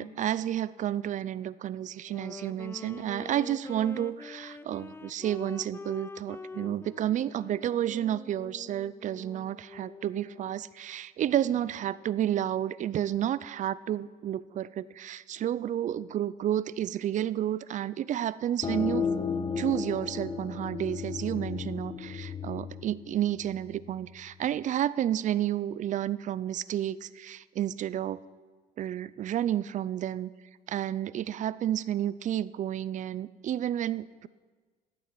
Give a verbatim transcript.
As we have come to an end of conversation, as you mentioned, I, I just want to uh, say one simple thought. You know, becoming a better version of yourself does not have to be fast. It does not have to be loud. It does not have to look perfect. Slow grow, grow, growth is real growth, and it happens when you choose yourself on hard days, as you mentioned on uh, i- in each and every point. And it happens when you learn from mistakes instead of r- running from them. And it happens when you keep going, and even when